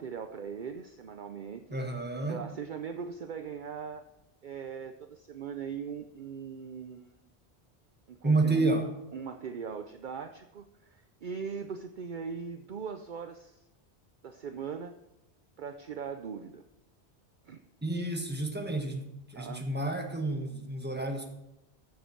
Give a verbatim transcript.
material para eles semanalmente. Uhum. Lá, seja membro, você vai ganhar é, toda semana aí um, um, um, um, material. um material didático, e você tem aí duas horas da semana para tirar a dúvida. Isso, justamente. A gente, a gente marca uns, uns horários